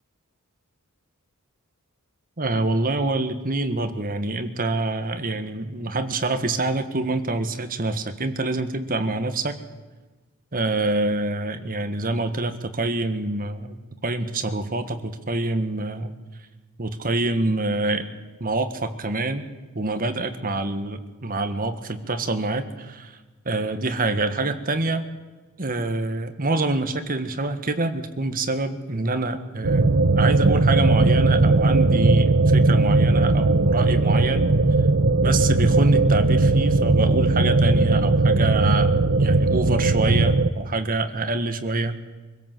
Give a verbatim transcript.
آه والله هو الاتنين برضو، يعني انت يعني محدش عارف يساعدك طول ما انت ما بتساعدش نفسك. انت لازم تبدأ مع نفسك. آه يعني زي ما قلت لك، تقيم تقيم تصرفاتك، وتقيم وتقيم آه، مواقفك كمان ومبادئك مع ال- مع المواقف اللي بتحصل معاك. آه، دي حاجة. الحاجة التانية، آه، معظم المشاكل اللي شبه كده بتكون بسبب إن أنا آه، عايز أقول حاجة معينة، أو عندي فكرة معينة أو رأي معين، بس بيخوني التعبير فيه، فبقول حاجة تانية، أو حاجة يعني أوفر شوية، أو حاجة أقل شوية.